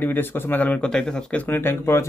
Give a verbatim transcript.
Videos కోసం మా channel కొత్త అయితే సబ్స్క్రైబ్ చేసుకోండి. Thank you for watching.